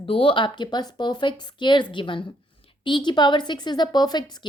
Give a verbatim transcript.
दो आपके पास perfect squares given हो, टी की power six is the perfect square